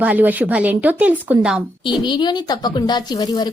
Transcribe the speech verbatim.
బాలు అశుభాలేంటో తెలుసుకుందాం. ఈ వీడియోని తప్పకుండా చివరి వరకు